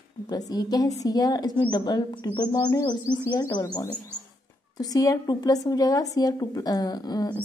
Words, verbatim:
plus ये क्या है सी आर, इसमें डबल ट्रिपल बॉन्ड है और इसमें सी आर डबल बॉन्ड है, तो सी आर टू प्लस हो जाएगा, सी आर टू